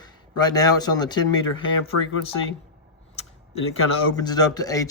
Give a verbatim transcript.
Right now it's on the ten meter ham frequency. Then it kind of opens it up to H